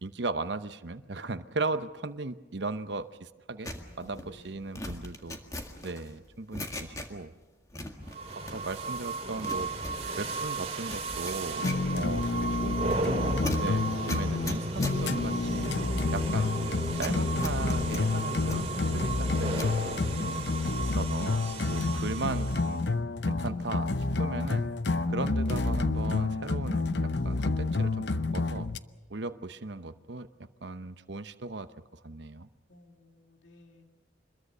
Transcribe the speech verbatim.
인기가 많아지시면 약간 크라우드 펀딩 이런 거 비슷하게 받아보시는 분들도 네 충분히 계시고, 아까 말씀드렸던 뭐 웹툰 같은 것도 어, 되게 좋은 것 같은데, 요즘에는 인스타그램 같이 약간 짤막하게 하는 그런 플랫폼이 있어서 글만 괜찮다 싶으면은 그런 데다가 한번 새로운 약간 컨텐츠를 좀 바꿔서 올려보시는 것도 약간 좋은 시도가 될 것 같네요. 어, 네.